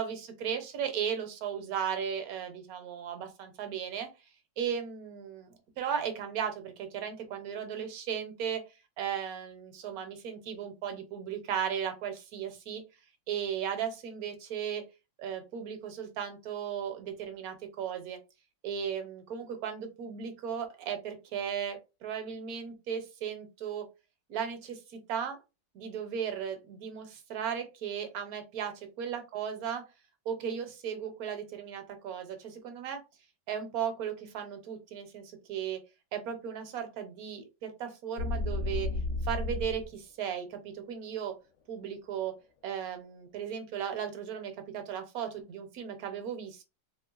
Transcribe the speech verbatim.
L'ho visto crescere e lo so usare, ehm, diciamo abbastanza bene. Ehm, però è cambiato perché chiaramente quando ero adolescente, ehm, insomma mi sentivo un po' di pubblicare la qualsiasi e adesso invece, ehm, pubblico soltanto determinate cose. Ehm, comunque quando pubblico è perché probabilmente sento la necessità di dover dimostrare che a me piace quella cosa o che io seguo quella determinata cosa. Cioè, secondo me è un po' quello che fanno tutti, nel senso che è proprio una sorta di piattaforma dove far vedere chi sei, capito? Quindi io pubblico, ehm, per esempio l'a l'altro giorno mi è capitato la foto di un film che avevo vis